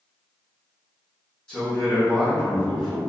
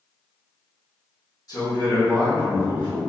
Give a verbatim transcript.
So wird a byproduct from